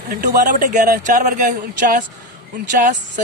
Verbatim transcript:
into बारह बटे ग्यारह, चार बार क्या उनचास, उनचास